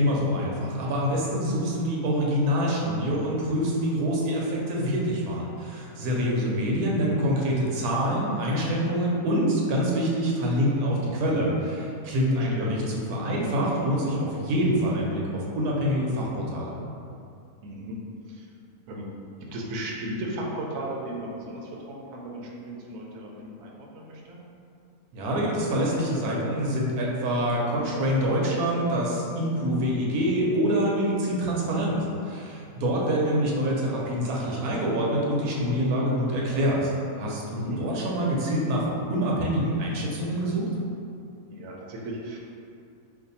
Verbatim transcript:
Immer so einfach. Aber am besten suchst du die Originalstudie und prüfst, wie groß die Effekte wirklich waren. Seriöse Medien nennen konkrete Zahlen, Einschränkungen und, ganz wichtig, verlinken auf die Quelle. Klingt ein Bericht zu vereinfacht, lohnt sich auf jeden Fall ein Blick auf unabhängige Fachportale. Mhm. Ähm, gibt es bestimmte Fachportale, denen man besonders vertrauen kann, wenn man Studien zu neuen Therapien einordnen möchte? Ja, da gibt es verlässliche Seiten, sind etwa Cochrane Deutschland, das I Q W E G oder Medizin Transparent. Dort werden nämlich neue Therapien sachlich eingeordnet und die Studienlage gut erklärt. Hast du dort schon mal gezielt nach unabhängigen Einschätzungen gesucht? Ja, tatsächlich.